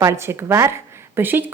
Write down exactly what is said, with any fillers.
пальчик вверх, пишіть